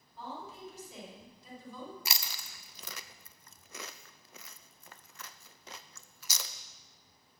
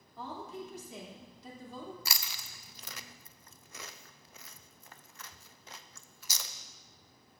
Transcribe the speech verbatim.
All the papers say that the vote...